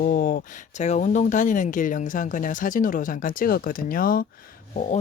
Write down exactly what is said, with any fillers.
제가 운동 다니는 길 영상 그냥 사진으로 잠깐 찍었거든요. 어,